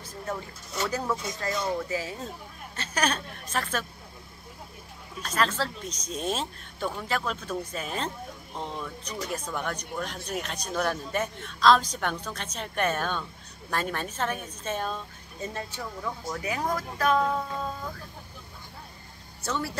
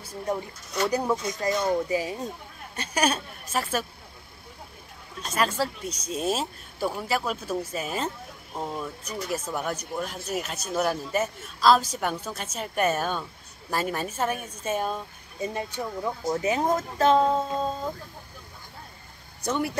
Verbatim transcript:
우리 오뎅 먹고 있어요. 오뎅. 삭석 삭석 피싱. 또 공작골프 동생 어, 중국에서 와가지고 오늘 하루 종일 같이 놀았는데 아홉 시 방송 같이 할 거예요. 많이 많이 사랑해주세요. 옛날 추억으로 오뎅 호떡. 조금 이따